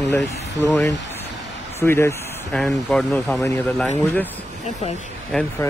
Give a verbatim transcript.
English, fluent, Swedish, and God knows how many other languages. And French. And French.